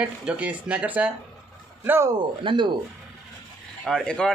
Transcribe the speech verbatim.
जो कि स्नैकर्स है। लो नंदू। और एक और